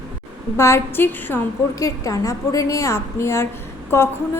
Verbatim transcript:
বাহ্যিক সম্পর্কের টানাপোড়েনে আপনি আর কখনো